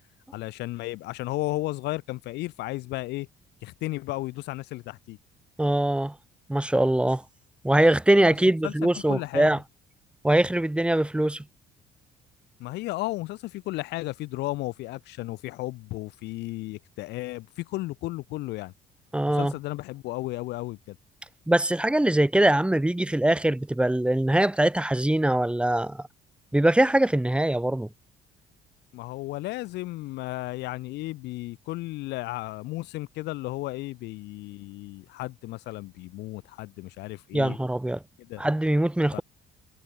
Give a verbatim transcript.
علشان ما يبقى، عشان هو هو صغير كان فقير، فعايز بقى ايه، يختني بقى ويدوس على الناس اللي تحتيه. اه ما شاء الله. وهيغتني بس اكيد مسلسل فيه بفلوسه كل حاجة. وبتاع، وهيخرب الدنيا بفلوسه. ما هي اه مسلسل فيه كل حاجة، فيه دراما وفيه اكشن وفيه حب وفيه اكتئاب، فيه كله كله كله يعني. اه. المسلسل ده انا بحبه قوي قوي قوي بجد. بس الحاجة اللي زي كده يا عم بيجي في الاخر بتبقى ال- النهاية بتاعتها حزينة، ولا بيبقى فيها حاجة في النهاية برضه؟ ما هو لازم آه، يعني ايه، بكل ع- موسم كده اللي هو ايه، بي حد مثلا بيموت، حد مش عارف يا ايه نهار ابيض، كده. حد بيموت من ف... اخوه؟